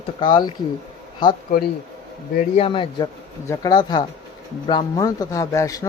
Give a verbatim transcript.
काल की हथकड़ी बेड़िया में जक, जकड़ा था। ब्राह्मण तथा वैष्णव